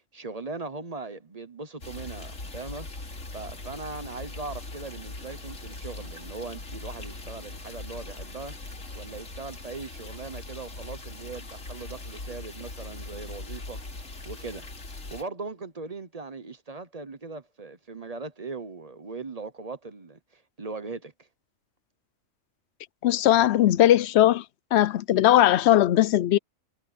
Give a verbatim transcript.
شغلانه هم بيتبسطوا منها، فاهمه؟ ف- فانا انا عايز اعرف كده بالنسبه لكم في الشغل، اللي هو انت الواحد يشتغل الحاجه اللي هو بيحبها، ولا يشتغل في اي شغلانه كده وخلاص اللي هي تدخل له دخل ثابت مثلا زي الوظيفه وكده. وبرضه ممكن تقولي انت يعني اشتغلت قبل كده في في مجالات ايه و- وايه العقوبات اللي, اللي واجهتك؟ بص، هو انا بالنسبه لي الشغل، انا كنت بدور على شغل اتبسط بيه.